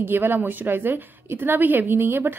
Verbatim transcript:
ये वाला मॉइस्चराइजर इतना भी हेवी नहीं है बट